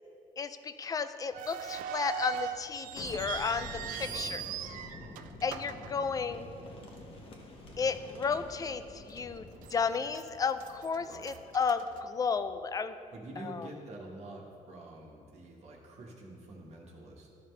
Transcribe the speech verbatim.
It's because it looks flat on the T V or on the picture. And you're going, it rotates, you dummies. Of course it's a globe. I'm, But you do oh. get that a lot from the like Christian fundamentalist